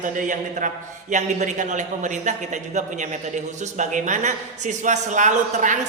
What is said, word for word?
metode yang diterap yang diberikan oleh pemerintah, kita juga punya metode khusus bagaimana siswa selalu terang